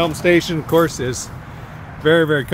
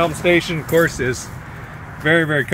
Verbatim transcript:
Helm station, of course, is very, very